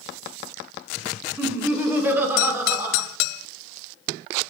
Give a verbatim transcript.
(no speech)